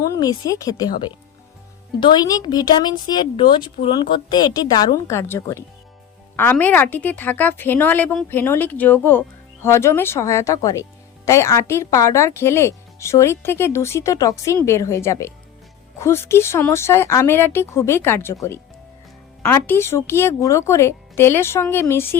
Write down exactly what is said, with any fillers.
নুন মিশিয়ে খেতে হবে। দৈনিক ভিটামিন সি এর ডোজ পূরণ করতে এটি দারুণ কার্যকরী। আমের আটিতে থাকা ফেনল এবং ফেনোলিক যৌগ হজমে সহায়তা করে, তাই আটির পাউডার খেলে শরীর থেকে দূষিত টক্সিন বের হয়ে যাবে। খুশকির সমস্যায় আমের আটি খুবই কার্যকরী। আটি শুকিয়ে গুঁড়ো করে তেলের সঙ্গে মিশিয়ে